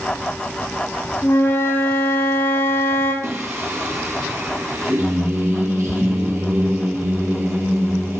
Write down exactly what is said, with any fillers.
(no speech)